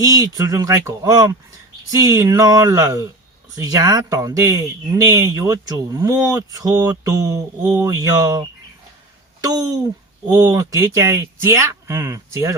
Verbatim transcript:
一注重cái cổ chỉ nó là giá tỏng để nên có chủ mua cho tu ô yo tu ô cái chạy giá ừ giá